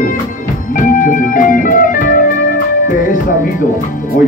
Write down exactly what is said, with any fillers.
Mucho te he querido, te he sabido hoy.